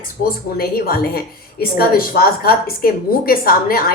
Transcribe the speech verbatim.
Expose होने ही वाले हैं। इसका विश्वासघात इसके मुंह के सामने